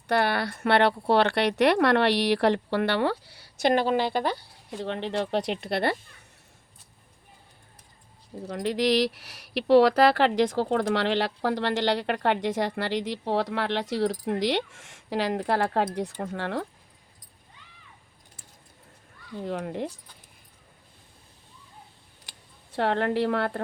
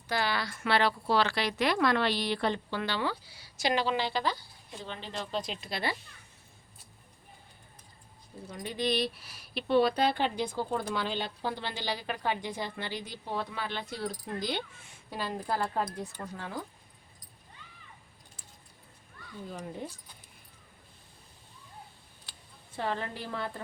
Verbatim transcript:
మరొక కూరకైతే మనం అవి కలుపుకుందాము. చిన్నగా ఉన్నాయి కదా, ఇదిగోండి ఇది ఒక చెట్టు కదా, ఇదిగోండి ఇది ఈ పూత కట్ చేసుకోకూడదు మనం, ఇలా కొంతమంది ఇలాగ ఇక్కడ కట్ చేసేస్తున్నారు. ఇది పూత మరలా చిగురుతుంది, నేను అందుకే అలా కట్ చేసుకుంటున్నాను. ఇదిగోండి చాలండి ఈ మాత్రం.